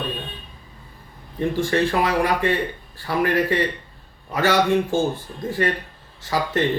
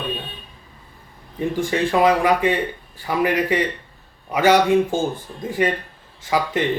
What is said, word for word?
পারি না, কিন্তু সেই সময় ওনাকে সামনে রেখে আজাদ হিন্দ ফৌজ দেশের স্বার্থে